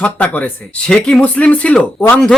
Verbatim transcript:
হত্যা করেছে। সে কি মুসলিম ছিল? ও অন্ধ